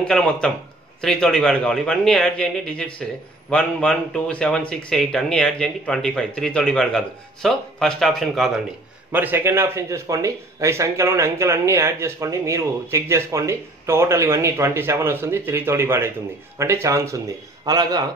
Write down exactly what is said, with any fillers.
అంకెల మొత్తం త్రీతో డివైడ్ కావాలి. ఇవన్నీ యాడ్ చేయండి digits one one two seven six eight అన్నీ యాడ్ చేయండి ట్వంటీ ఫైవ్ త్రీతో డివైడ్ కాదు. సో ఫస్ట్ ఆప్షన్ కాదండి. మరి సెకండ్ ఆప్షన్ చూసుకోండి. ఈ సంఖ్యలోని అంకెలు అన్నీ యాడ్ చేసుకోండి, మీరు చెక్ చేసుకోండి. టోటల్ ఇవన్నీ ట్వంటీ సెవెన్ వస్తుంది, త్రీతో డివైడ్ అవుతుంది అంటే ఛాన్స్ ఉంది. అలాగా